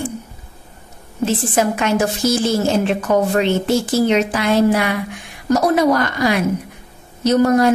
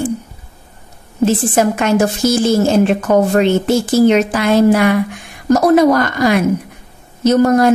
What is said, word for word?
This is some kind of healing and recovery. Taking your time na maunawaan yung mga